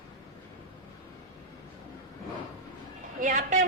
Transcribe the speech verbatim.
यहाँ पे